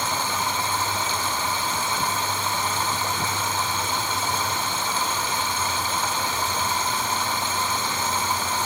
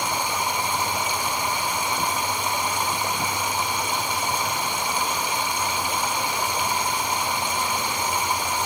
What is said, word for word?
(no speech)